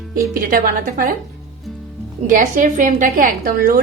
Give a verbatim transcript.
এই পিঠেটা বানাতে পারেন। গ্যাসের ফ্লেমটাকে একদম লো